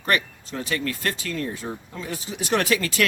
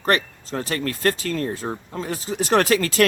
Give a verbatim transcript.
Great. It's going to take me fifteen years, or I mean, it's, it's going to take me ten